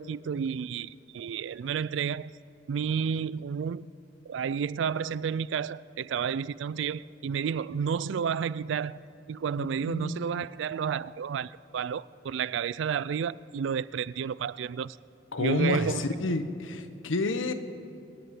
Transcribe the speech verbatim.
Quito y, y él me lo entrega, mi, un, ahí estaba presente en mi casa, estaba de visita a un tío y me dijo, no se lo vas a quitar. Y cuando me dijo, no se lo vas a quitar, lo jaló por la cabeza de arriba y lo desprendió, lo partió en dos. ¿Cómo así? ¿Qué?